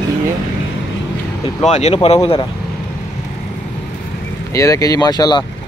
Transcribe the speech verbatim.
ये फिर पलवान जी नूं फड़ो जरा। ये देखे जी माशाल्लाह